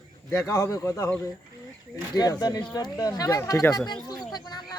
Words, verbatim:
দেখা হবে, কথা হবে। ঠিক আছে, ঠিক আছে।